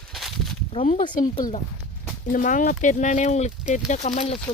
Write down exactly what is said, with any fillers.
ரொம்ப சிம்பிள் தான். இந்த மாங்காய் பேர் என்னன்னே உங்களுக்கு தெரிஞ்சால் கமெண்டில் சொல்லுங்கள்.